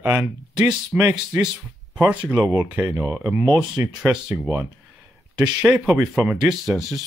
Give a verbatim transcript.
And this makes this particular volcano a most interesting one. The shape of it from a distance is